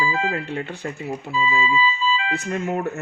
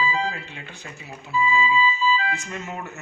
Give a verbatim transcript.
करते हैं तो वेंटिलेटर सेटिंग ओपन हो जाएगी। इसमें मोड